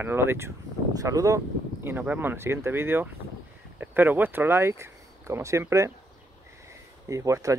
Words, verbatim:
Bueno, lo dicho, un saludo y nos vemos en el siguiente vídeo. Espero vuestro like, como siempre, y vuestra